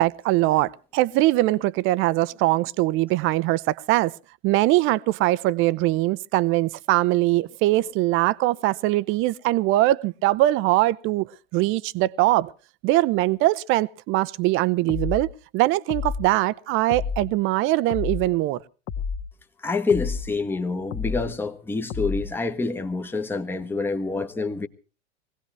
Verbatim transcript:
respect a lot. Every women cricketer has a strong story behind her success. Many had to fight for their dreams, convince family, face lack of facilities, and work double hard to reach the top. Their mental strength must be unbelievable. When I think of that, I admire them even more. I feel the same, you know, because of these stories. I feel emotional sometimes when I watch them